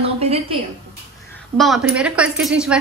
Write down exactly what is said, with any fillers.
não perder tempo. Bom, a primeira coisa que a gente vai